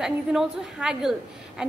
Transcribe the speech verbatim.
and you can also haggle and